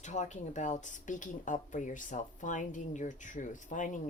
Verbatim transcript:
talking about speaking up for yourself, finding your truth, finding